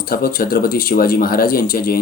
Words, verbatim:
संस्थापक छत्रपती शिवाजी महाराज यांच्या जयंती